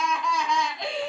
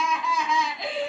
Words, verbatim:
(no speech)